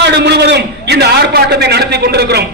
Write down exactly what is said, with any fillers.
நாடு முழுவதும் இந்த ஆர்ப்பாட்டத்தை நடத்தி கொண்டிருக்கிறோம்.